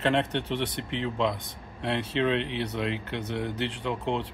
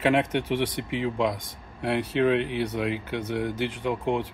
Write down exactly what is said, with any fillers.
connected to the C P U bus. And here is like the digital code